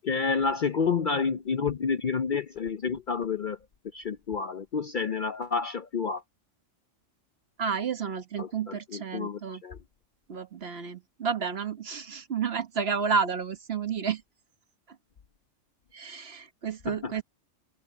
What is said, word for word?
che è la seconda in, in ordine di grandezza, viene secondato per percentuale. Tu sei nella fascia più alta, Ah, io sono al trentuno per cento. trentuno per cento. Va bene. Vabbè, una, una mezza cavolata, lo possiamo dire. Questo, questo